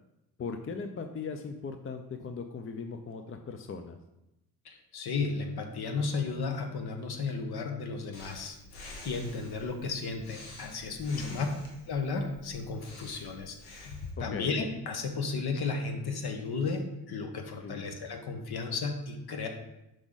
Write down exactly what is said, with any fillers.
¿Por qué la empatía es importante cuando convivimos con otras personas? Sí, la empatía nos ayuda a ponernos en el lugar de los demás y entender lo que sienten. Así es mucho más fácil hablar sin confusiones. Ok, También hace posible que la gente se ayude, lo que fortalece la confianza y crea